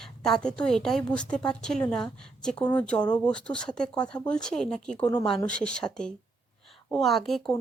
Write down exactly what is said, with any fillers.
তাতে তো এটাই বুঝতে পারছিল না যে কোনো জড় বস্তুর সাথে কথা বলছে নাকি কোনো মানুষের সাথে। ও আগে কোনো